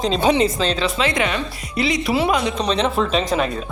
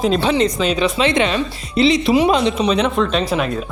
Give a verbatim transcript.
ಬನ್ನಿ ಸ್ನೇಹಿತರೆ ಸ್ನೇಹಿತರೆ ಇಲ್ಲಿ ತುಂಬ ಅಂದರೆ ತುಂಬ ಜನ ಫುಲ್ ಟೆನ್ಷನ್ ಆಗಿದೆ.